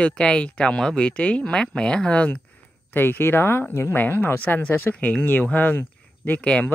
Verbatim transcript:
cây trồng ở vị trí mát mẻ hơn thì khi đó những mảng màu xanh sẽ xuất hiện nhiều hơn, đi kèm với